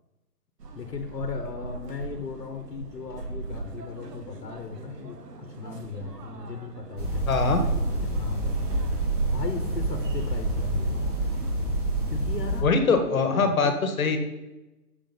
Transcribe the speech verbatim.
लेकिन और आ, मैं ये बोल रहा हूँ कि जो आप ये गांधीनगर को बता रहे हो ना कि कुछ नाम लिया मुझे नहीं पता है। हाँ भाई इससे सस्ते प्राइस क्योंकि यार वही तो हाँ बात तो सही।